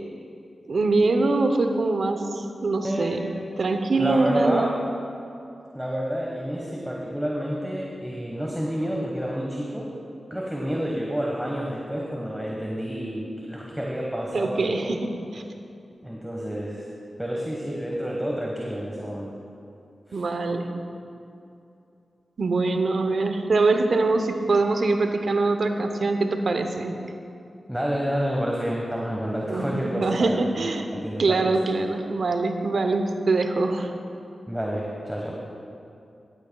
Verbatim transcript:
Miedo fue como más, no sé, La tranquila. verdad la verdad, en ese particularmente, eh, no sentí miedo porque era muy chico. Creo que el miedo llegó a los años después cuando entendí que lo que había pasado y todo. Okey. Entonces, pero sí, sí, dentro de todo tranquilo en ese momento. Vale. Bueno, a ver, a ver si tenemos si podemos seguir platicando en otra ocasión, ¿qué te parece? Dale, dale, me parece bien, estamos en contacto. Cualquier cosa, aquí Claro, estamos. claro. Vale, vale, te dejo. Dale, chao, chao.